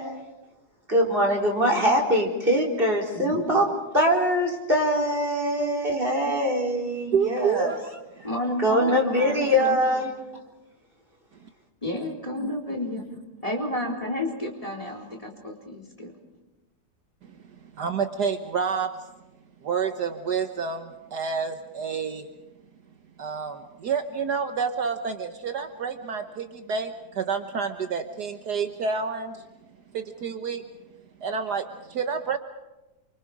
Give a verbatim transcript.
Good morning, good morning. Happy Ticker Symbol Thursday. Hey, yes. Go in the video. Yeah, go in the video. Hey, Ron said, hey, Skip down there. I don't think I spoke to you, Skip. I'm going to take Rob's words of wisdom as a, um, yeah, you know, that's what I was thinking. Should I break my piggy bank? Because I'm trying to do that ten K challenge, fifty-two week. And I'm like, should I break